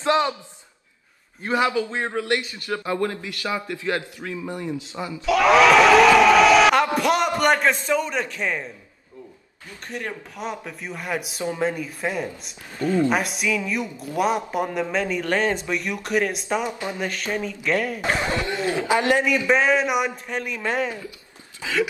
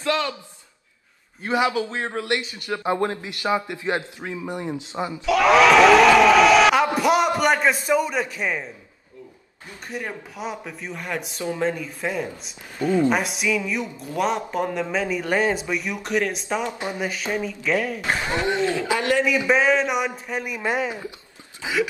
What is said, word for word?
subs. You have a weird relationship. I wouldn't be shocked if you had three million sons. Oh! I pop like a soda can. Ooh. You couldn't pop if you had so many fans. Ooh. I seen you guap on the many lands, but you couldn't stop on the Shenny gang. Ooh. A Lenny Ban on Telly Man. You